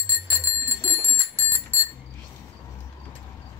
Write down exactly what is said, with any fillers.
(no speech)